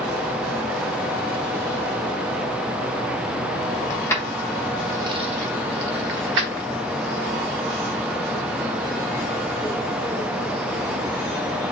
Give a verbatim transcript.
(no speech)